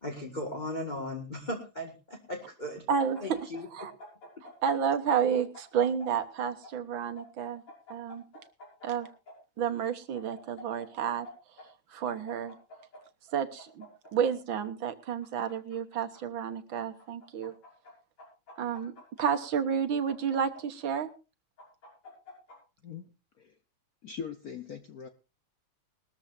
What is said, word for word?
I could go on and on. I, I could. I, Thank you. I love how you explained that, Pastor Veronica, um, of the mercy that the Lord had for her. Such wisdom that comes out of you, Pastor Veronica. Thank you. Um, Pastor Rudy, would you like to share? Sure thing. Thank you, Rob.